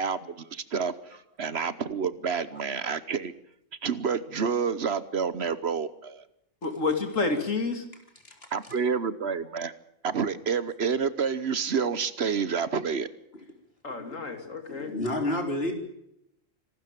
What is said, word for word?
albums and stuff, and I pulled back, man. I can't. There's too much drugs out there on that road, man. What, you play the keys? I play everything, man. I play every anything you see on stage. I play it. Oh, nice. Okay. No, I mean, I believe it.